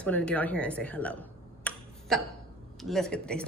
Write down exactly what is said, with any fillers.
Just wanted to get on here and say hello. So let's get the day started.